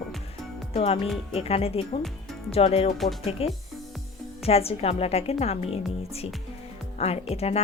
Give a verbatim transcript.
তো আমি এখানে দেখুন জলের ওপর থেকে ঝাঁঝরি গামলাটাকে নামিয়ে নিয়েছি। আর এটা না